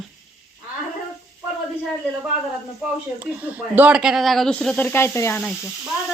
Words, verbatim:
परवा दिवशी आणलेलं बाजारात पावशेर तीस रुपये दोडक्याच्या जागा दुसरं तरी काहीतरी आणायचं.